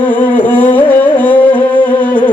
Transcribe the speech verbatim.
(no speech)